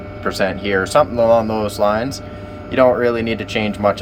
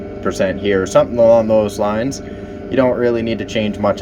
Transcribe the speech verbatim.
percent here, something along those lines. You don't really need to change much